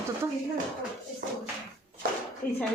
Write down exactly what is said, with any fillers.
তো তো এই